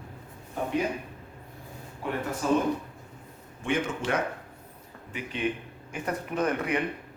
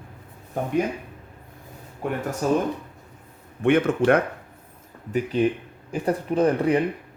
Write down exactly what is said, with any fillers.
También con el trazador voy a procurar de que esta estructura del riel